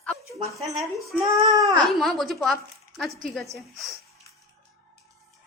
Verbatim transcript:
মাথা নাড়িস না। এই মা বলছি পাপ। আচ্ছা ঠিক আছে।